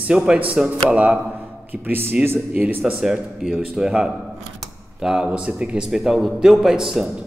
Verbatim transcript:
Se o pai de santo falar que precisa, ele está certo e eu estou errado. Tá? Você tem que respeitar o teu pai de santo.